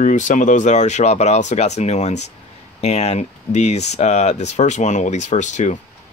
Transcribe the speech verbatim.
through some of those that already showed up, but I also got some new ones. And these, uh, this first one, well, these first two,